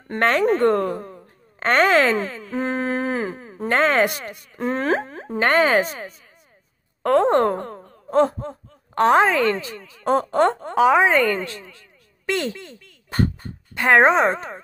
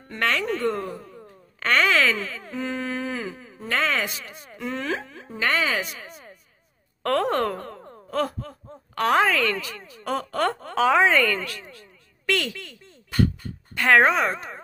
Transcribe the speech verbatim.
mango. N, mm, nest, mm, nest. O, oh, orange, oh, oh, orange. P, p parrot.